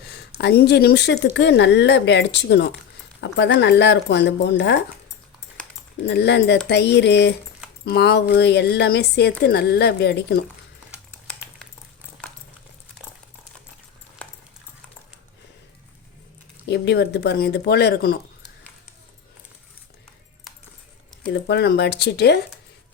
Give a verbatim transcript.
அஞ்சு நிமிஷத்துக்கு நல்லா இப்படி அடிச்சுக்கணும். அப்போ தான் நல்லாயிருக்கும் அந்த போண்டா. நல்லா இந்த தயிர் மாவு எல்லாமே சேர்த்து நல்லா இப்படி அடிக்கணும். எப்படி வருது பாருங்கள், இது போல் இருக்கணும். இது போல் நம்ம அடிச்சுட்டு